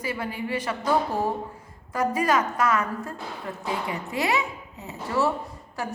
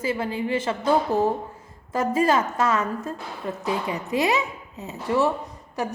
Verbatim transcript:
से बने हुए शब्दों को तद्धितांत प्रत्यय कहते हैं। जो